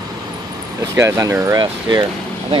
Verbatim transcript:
This guy's under arrest here. I think